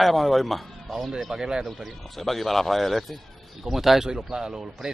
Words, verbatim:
¿Cómo va a ir más? ¿Para dónde? ¿Para qué playa te gustaría? No sé, para aquí, para la playa del Este. ¿Y cómo está eso y los, los, los precios?